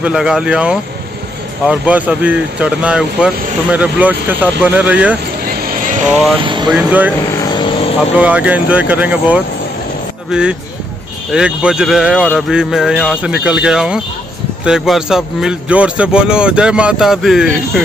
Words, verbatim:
पे लगा लिया हूँ और बस अभी चढ़ना है ऊपर। तो मेरे ब्लॉग्स के साथ बने रहिए और वो एंजॉय आप लोग आगे एंजॉय करेंगे बहुत। अभी एक बज रहे हैं और अभी मैं यहाँ से निकल गया हूँ। तो एक बार सब मिल जोर से बोलो जय माता दी।